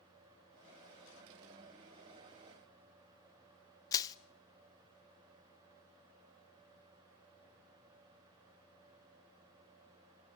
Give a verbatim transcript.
(no speech)